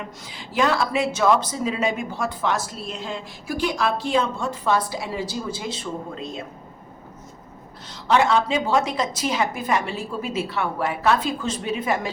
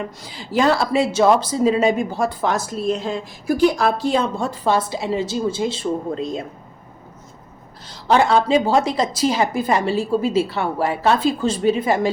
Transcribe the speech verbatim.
यहाँ अपने जॉब से निर्णय भी बहुत फास्ट लिए हैं, क्योंकि आपकी यहाँ बहुत फास्ट एनर्जी मुझे शो हो रही है। और आपने बहुत एक अच्छी हैप्पी फैमिली को भी देखा हुआ है, काफ़ी खुशबिरी फैमिली